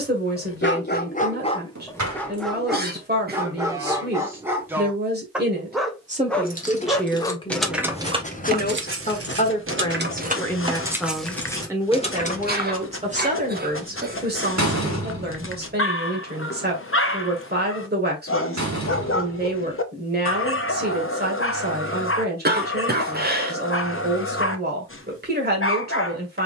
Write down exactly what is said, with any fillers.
the voice of Yankee could not touch, and while it was far from being sweet, there was in it something of good cheer and content. The notes of other friends were in that song, and with them were notes of southern birds whose songs he had learned while spending the winter in the south. There were five of the waxwells, and they were now seated side by side on a branch of the cherry trees along the old stone wall. But Peter had no trouble in finding